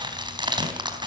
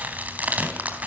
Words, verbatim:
(no speech)